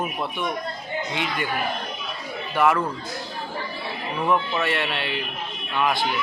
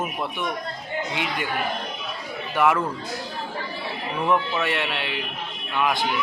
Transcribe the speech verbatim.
কত ভিড় দেখুন, দারুণ অনুভব করা যায় না এই না আসলে।